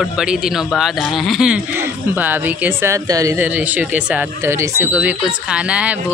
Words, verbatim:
बहुत बड़ी दिनों बाद आए हैं भाभी के साथ और इधर रिशु के साथ। तो रिशु को भी कुछ खाना है।